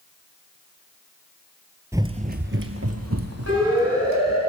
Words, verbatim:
(no speech)